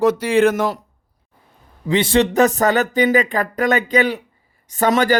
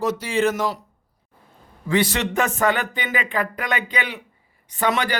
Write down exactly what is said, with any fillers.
കൊത്തിയിരുന്നു. വിശുദ്ധ സ്ഥലത്തിൻ്റെ കട്ടിളയ്ക്കൽ സമചതുരത്തിൽ